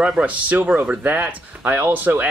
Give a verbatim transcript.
I brushed silver over that. I also